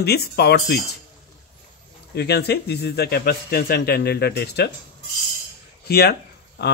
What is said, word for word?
this power switch. You can say this is the capacitance and tan delta tester. Here